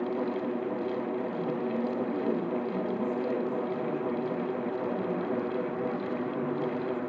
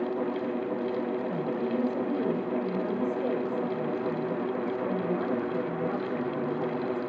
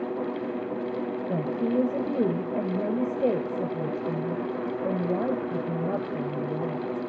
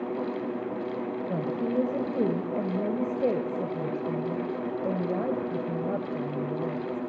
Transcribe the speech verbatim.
The P S A P and the United States have been only one of the eruptions in the United States.